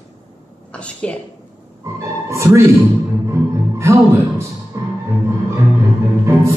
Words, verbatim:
Acho que é. Three. Helmet.